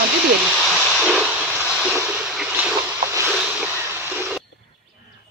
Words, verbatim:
দিয়ে দিচ্ছি।